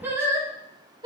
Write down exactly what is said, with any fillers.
(no speech)